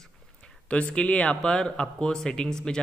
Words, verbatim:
तो इसके लिए यहाँ पर आपको सेटिंग्स में